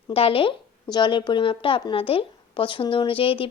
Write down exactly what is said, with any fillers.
ডালের জলের পরিমাপটা আপনাদের পছন্দ অনুযায়ী দিবেন।